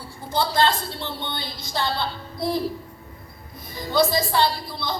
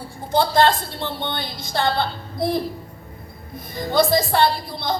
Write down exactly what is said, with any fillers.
O potássio de mamãe estava um. Vocês sabem que o normal